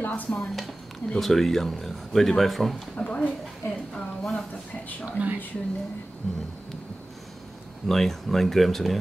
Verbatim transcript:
last month. It looks very young. Yeah. Where did yeah, you buy it from? I bought it at uh, one of the pet shops in Yishun there. Mm. Nine, nine grams in here.